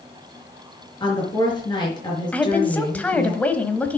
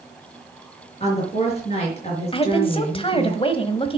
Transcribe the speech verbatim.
On the fourth night of his I have been so tired of waiting and looking